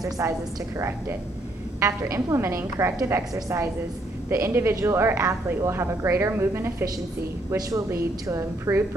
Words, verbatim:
exercises to correct it. After implementing corrective exercises, the individual or athlete will have a greater movement efficiency, which will lead to improved